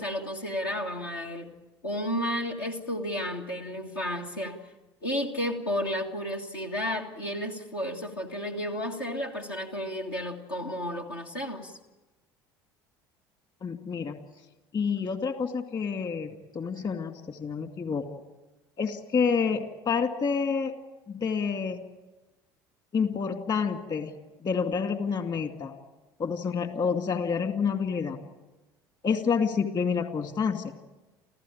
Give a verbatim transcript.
se lo consideraban a él un mal estudiante en la infancia y que por la curiosidad y el esfuerzo fue que lo llevó a ser la persona que hoy en día lo, como lo conocemos. Mira, y otra cosa que tú mencionaste, si no me equivoco, es que parte de importante de lograr alguna meta o desarrollar, o desarrollar alguna habilidad es la disciplina y la constancia.